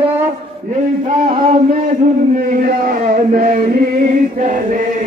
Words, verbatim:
ये सामने दुनिया नहीं चले।